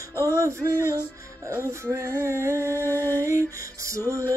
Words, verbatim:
or feel afraid. So